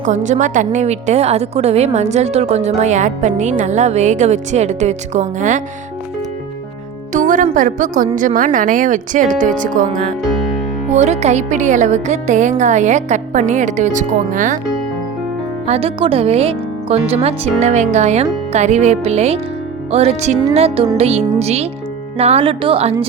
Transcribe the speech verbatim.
கொஞ்சமாக தண்ணி விட்டு அது கூடவே மஞ்சள் தூள் கொஞ்சமாக ஆட் பண்ணி நல்லா வேக வச்சு எடுத்து வச்சுக்கோங்க. துவரம் பருப்பு கொஞ்சமாக நனைய வச்சு எடுத்து வச்சுக்கோங்க. ஒரு கைப்பிடி அளவுக்கு தேங்காயை கட் பண்ணி எடுத்து வச்சுக்கோங்க. அது கூடவே கொஞ்சமாக சின்ன வெங்காயம், கறிவேப்பிலை, ஒரு சின்ன துண்டு இஞ்சி, நாலு டு அஞ்சு